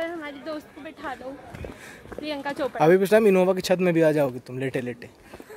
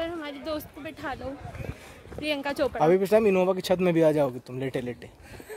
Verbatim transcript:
हमारी दोस्त को बैठा लो, प्रियंका चोपड़ा। अभी पिछला इनोवा की छत में भी आ जाओगे तुम लेटे लेटे।